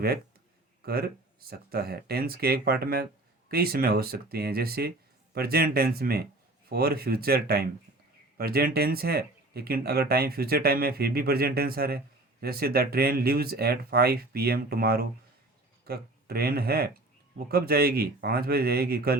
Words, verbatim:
व्यक्त कर सकता है। टेंस के एक पार्ट में कई समय हो सकते हैं, जैसे प्रेजेंट टेंस में for future time, present tense है लेकिन अगर टाइम फ्यूचर टाइम में फिर भी प्रेजेंट टेंस आ रहा है। जैसे the train leaves eight five P M tomorrow, का ट्रेन है वो कब जाएगी, पाँच बजे जाएगी कल,